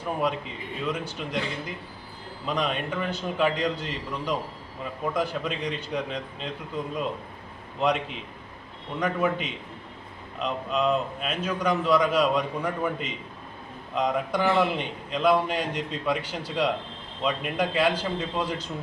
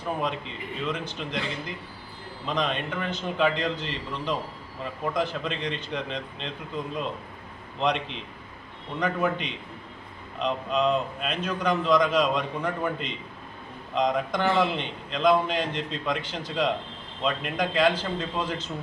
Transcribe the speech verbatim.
వారికి వివరించడం జరిగింది. మన ఇంటర్వెన్షనల్ కార్డియాలజీ బృందం మన కోటా శబరి గిరీష్ గారి నేతృత్వంలో వారికి ఉన్నటువంటి యాంజియోగ్రామ్ ద్వారాగా వారికి ఉన్నటువంటి రక్తనాళాలని ఎలా ఉన్నాయని చెప్పి పరీక్షించగా వాటి నిండా కాల్షియం డిపాజిట్స్